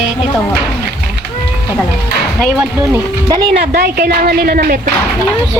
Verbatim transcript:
Eh, ito mo. Teka lang. Naiwan dun eh. Dali na, Day. Kailangan nila na metro.